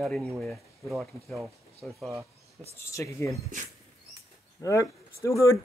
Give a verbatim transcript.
Out anywhere that I can tell so far. Let's just check again. Nope, still good.